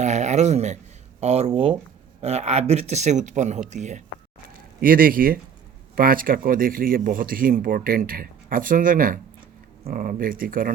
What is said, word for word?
है अर्ज़ में, और वो आवृत्त से उत्पन्न होती है। ये देखिए पाँच का क देख लीजिए, बहुत ही इम्पोर्टेंट है। आप समझ ना, व्यक्तिकरण